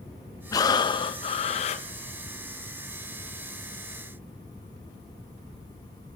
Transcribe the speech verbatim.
(no speech)